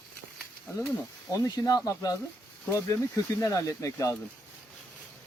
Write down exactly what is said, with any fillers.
Anladın mı? Onun için ne yapmak lazım? Problemi kökünden halletmek lazım.